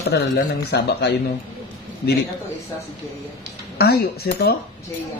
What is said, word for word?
Tralala, nang saba kayo no. Dili. Ito isa si Jaya. Ay, sito? Jaya.